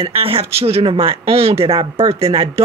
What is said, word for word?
And I have children of my own that I birthed, and I don't